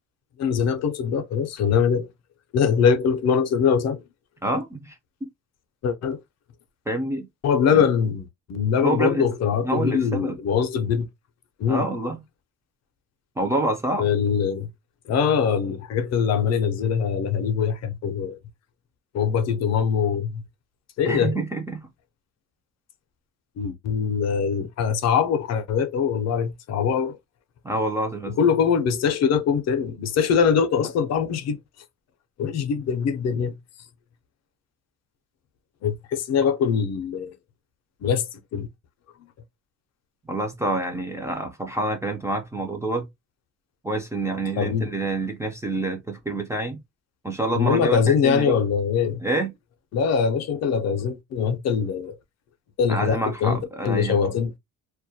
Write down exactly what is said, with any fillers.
الميزانية خلصت بقى خلاص، هنعمل ايه؟ لا لا، كل في مرة سيبنا وسع. اه فاهمني. هو بلبن هو اللبن برضه بلبس واختراعاته هو دي اللي اللي السبب. بوظت الدنيا. اه مم. والله الموضوع بقى صعب. ال... اه الحاجات اللي عمال ينزلها لهاليب ويحيى و- وهوبا تيتو مامو، ايه ده؟ ال- الح- صعبوا الحلويات قوي والله عليك، صعبوا قوي. اه والله العظيم بس. كله كوم البيستاشيو ده كوم تاني، البيستاشيو ده انا دقته اصلا طعمه وحش جدا، وحش جدا جدا يعني. تحس ان انا باكل بلاستيك كده. والله يا اسطى يعني انا فرحان انا كلمت معاك في الموضوع دوت. كويس ان يعني ان انت حبيبي، اللي ليك نفس التفكير بتاعي. وان شاء الله المره المهم الجايه بقى هتعزمني تعزمني يعني بقى. ولا ايه؟ ايه. لا يا باشا، انت اللي هتعزمني وانت اللي انت اللي فتحت اعزمك الكلام، انت حاضر اللي انا. شوقتني.